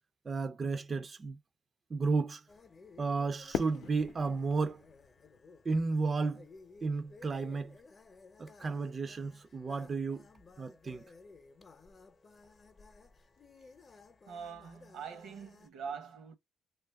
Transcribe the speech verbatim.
uh, grassroots groups uh, should be uh, more involved in climate uh, conversations. What do you uh, think? Uh, I think grassroots